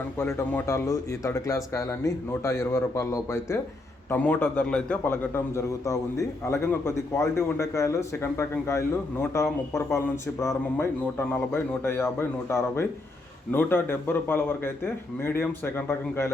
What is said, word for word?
అనుకోలే టమోటాలు ఈ థర్డ్ క్లాస్ కాయలన్నీ నూట ఇరవై రూపాయల లోపు అయితే టమోటా ధరలు అయితే పలకటం జరుగుతూ ఉంది. అలాగే కొద్ది క్వాలిటీ ఉండే కాయలు సెకండ్ రకం కాయలు నూట ముప్పై రూపాయల నుంచి ప్రారంభమై నూట నలభై నూట యాభై నూట అరవై నూట డెబ్బై రూపాయల వరకు అయితే మీడియం సెకండ్ రకం కాయలు